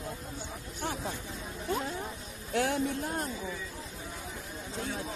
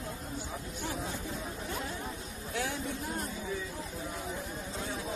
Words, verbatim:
Ah, tá. É milagre.